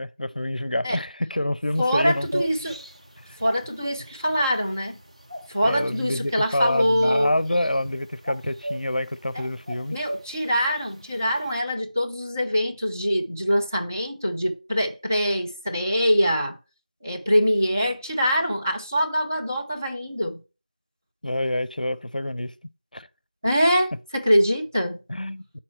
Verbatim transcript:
Vai me julgar. É. Que eu não, eu não fora sei, tudo não... isso, fora tudo isso que falaram, né? Fora ela tudo isso que ela falou. Nada, ela não devia ter ficado quietinha lá enquanto estava fazendo o filme. Meu, tiraram, tiraram ela de todos os eventos de, de lançamento, de pré, pré-estreia, é, premiere, tiraram. Só a Gal Gadot tava indo. Ai, ai, tiraram a protagonista. É? Você acredita?